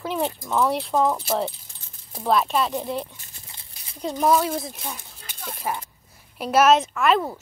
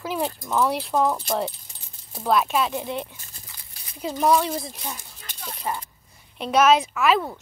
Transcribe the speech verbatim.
pretty much Molly's fault, but the black cat did it because Molly was attacking the cat. And guys, I will